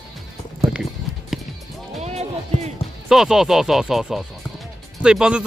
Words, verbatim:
打球。そうそうそうそうそうそうそう。这一棒是。